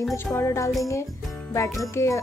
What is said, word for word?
मिर्च पाउडर डाल देंगे। बैटर के